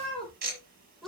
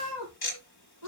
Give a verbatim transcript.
(no speech)